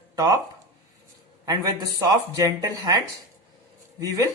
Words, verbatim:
top, and with the soft gentle hands we will